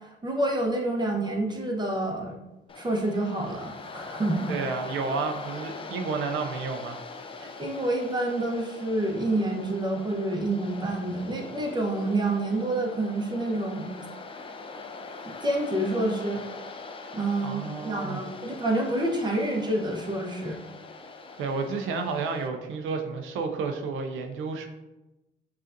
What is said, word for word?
如果有那种两年制的硕士就好了。对呀，有啊，不是英国难道没有吗？英国一般都是一年制的或者一年半的，那那种两年多的可能是那种兼职硕士，嗯，那哦，反正不是全日制的硕士。对，我之前好像有听说什么授课硕和研究